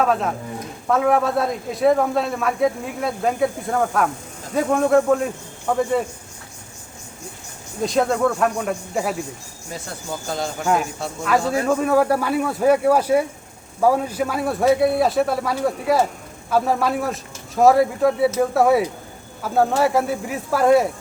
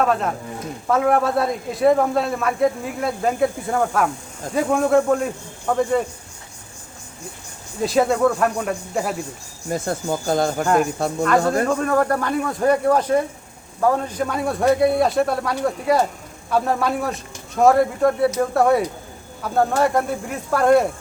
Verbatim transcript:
বাজার পালোরা বাজারে এসে রমজান মার্কেট মিগলেট ব্যাংকের পিছনে আমার ফার্ম যে কোনো লোকের বললে হবে যে সিরাজের গরুর ফার্ম কোনটা দেখা দিবে মেসাস মক্কালার ডেইরি ফার্ম বলে। আর যদি নবীনগরটা মানিকগঞ্জ হয়ে কেউ আসে বাবান্ন এসে মানিকগঞ্জ হয়ে কেউ আসে তাহলে মানিকগঞ্জ থেকে আপনার মানিকগঞ্জ শহরের ভিতর দিয়ে বেউতা হয়ে আপনার নয়াকান্দি ব্রিজ পার হয়ে